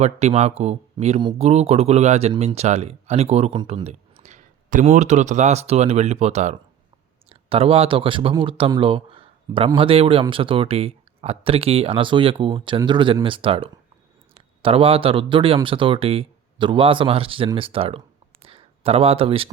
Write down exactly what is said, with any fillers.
కాబట్టి మాకు మీరు ముగ్గురు కొడుకులుగా జన్మించాలి అని కోరుకుంటుంది. త్రిమూర్తులు తదాస్తు అని వెళ్ళిపోతారు. తర్వాత ఒక శుభముహూర్తంలో బ్రహ్మదేవుడి అంశతోటి అత్రికి అనసూయకు చంద్రుడు జన్మిస్తాడు. తర్వాత రుద్రుడి అంశతోటి దుర్వాస మహర్షి జన్మిస్తాడు. తర్వాత విష్ణు